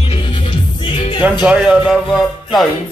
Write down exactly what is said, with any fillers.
Kan saya dapat